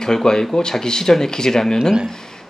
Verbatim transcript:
결과이고 자기 시전의 길이라면은 네.